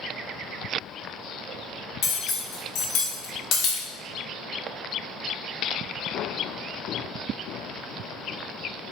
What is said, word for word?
(no speech)